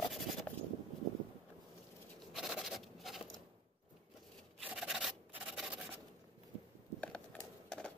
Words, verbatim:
(no speech)